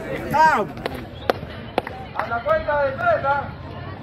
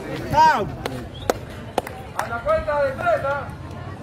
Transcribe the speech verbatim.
A la cuenta de tres,